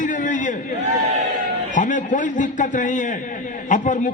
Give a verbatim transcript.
हमें कोई दिक्कत नहीं है। अपर